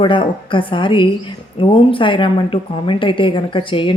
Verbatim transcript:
కూడా ఒక్కసారి ఓం సాయిరామ్ అంటూ కామెంట్ అయితే కనుక చేయండి.